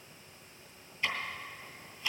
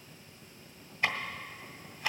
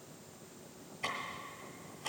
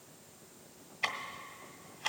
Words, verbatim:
(no speech)